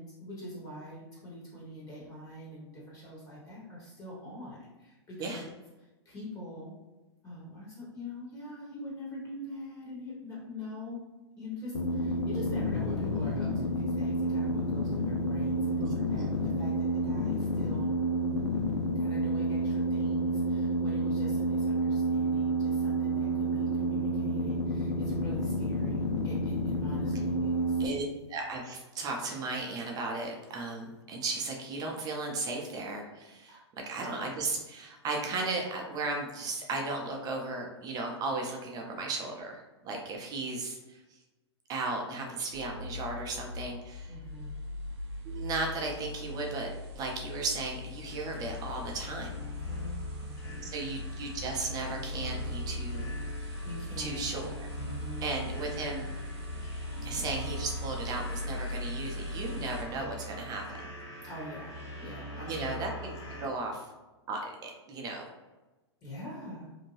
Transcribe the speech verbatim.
which is why twenty twenty and Dateline and different shows like that are still on Yeah. because people, um, are so you know, "Yeah, he would never do that," and he no no, you just you just never know what people are up to these days and kinda what goes through their brains and this or that, but the fact that the guy is still kinda doing extra things when it was just a misunderstanding, just something that could be communicated, it's really scary. It it it honestly is. It I I've talked to my aunt about it, um, and she's like, "You don't feel unsafe there." Like, I don't I just I kinda uh, where I'm just I don't look over, you know, I'm always looking over my shoulder. Like, if he's out happens to be out in his yard or something, Mhm. not that I think he would, but like you were saying, you hear of it all the time. Mhm. So you you just never can be too You too can't. sure. Mhm. And with him saying he just pulled it out and was never gonna use it, you never know what's gonna happen. Oh, yeah. Yeah, You know, that absolutely. thing could go off, uh, eh, you know, Yeah.